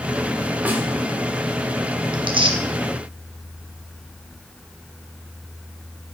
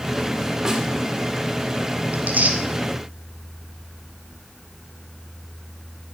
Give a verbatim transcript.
(no speech)